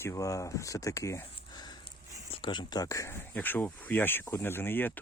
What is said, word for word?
А все-таки, скажімо так, якщо в ящику не згниє, то